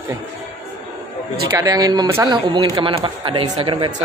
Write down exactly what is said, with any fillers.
Oke. Jika ada yang ingin memesan, hubungin kemana Pak? Ada Instagram, Pak?